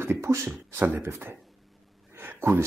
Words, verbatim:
χτυπούσε σαν έπεφτε.